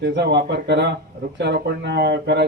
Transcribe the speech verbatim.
त्याचा वापर करा, वृक्षारोपण करा.